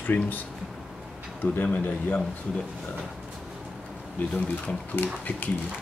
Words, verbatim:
streams to them when they're young, so that uh, they don't become too picky.